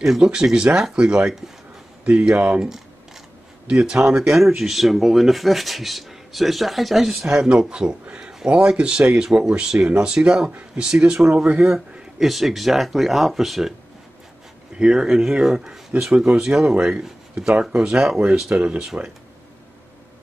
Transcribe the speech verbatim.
It looks exactly like the um, the atomic energy symbol in the fifties. So it's, I, I just have no clue. All I can say is what we're seeing. Now see that one? You see this one over here? It's exactly opposite. Here and here, this one goes the other way. The dark goes that way instead of this way.